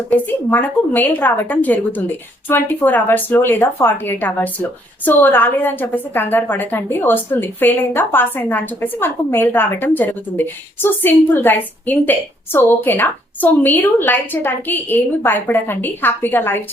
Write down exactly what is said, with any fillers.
చెప్పేసి మనకు మెయిల్ రావటం జరుగుతుంది ట్వంటీ ఫోర్ అవర్స్ లో లేదా ఫార్టీ ఎయిట్ అవర్స్ లో. సో రాలేదని చెప్పేసి కంగారు పడకండి, వస్తుంది. ఫెయిల్ అయిందా పాస్ అయిందా అని చెప్పేసి మనకు మెయిల్ రావటం జరుగుతుంది. సో సింపుల్ గైస్, ఇంతే. సో ఓకేనా? సో మీరు లైవ్ చేయడానికి ఏమి భయపడకండి, హ్యాపీగా లైవ్